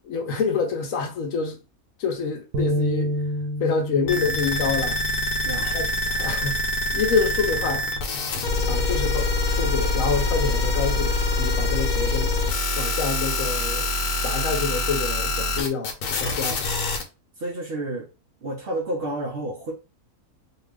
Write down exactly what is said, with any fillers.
用用了这个杀字，就是就是类似于非常绝命的这一招了。啊，一就是速度快，啊，就是速度，然后跳起来的高度，你把这个球跟往下那个砸下去的这个角度要要高。所以就是我跳得够高，然后我挥